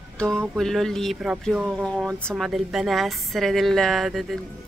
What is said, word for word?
quello lì proprio, insomma, del benessere, del, del,